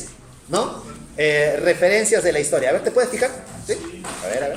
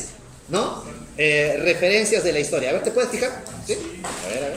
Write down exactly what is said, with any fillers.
¿no? Eh, referencias de la historia. A ver, ¿te puedes fijar? ¿Sí? A ver, a ver.